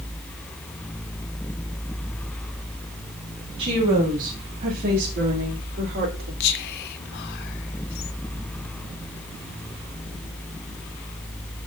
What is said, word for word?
She arose, her face burning, her heart touched.